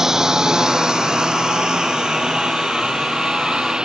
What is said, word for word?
(no speech)